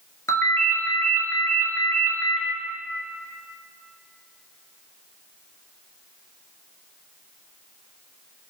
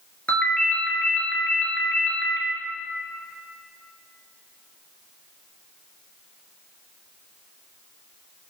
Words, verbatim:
(no speech)